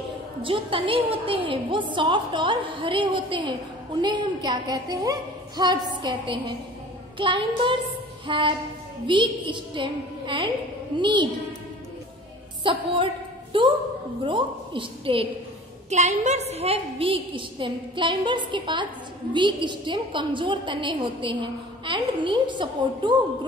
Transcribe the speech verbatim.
जो तने होते हैं वो सॉफ्ट और हरे होते हैं, उन्हें हम क्या कहते हैं? हर्ब्स कहते हैं। Climbers have week stem and need support to grow straight. Climbers have week stem, climbers के पास वीक स्टेम, कमजोर तने होते हैं, and need support to grow